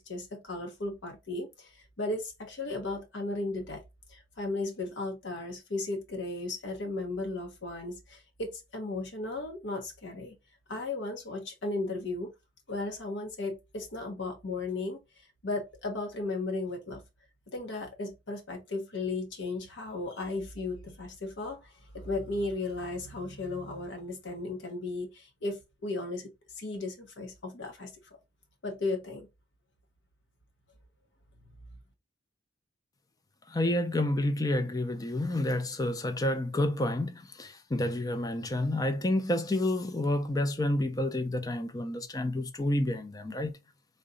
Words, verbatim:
just a colorful party, but it's actually about honoring the dead. Families build altars, visit graves, and remember loved ones. It's emotional, not scary. I once watched an interview where someone said it's not about mourning, but about remembering with love. I think that is- perspective really changed how I viewed the festival. It made me realize how shallow our understanding can be if we only s- see the surface of the festival. What do you think? I uh, completely agree with you. That's uh, such a good point that you have mentioned. I think festivals work best when people take the time to understand the story behind them, right?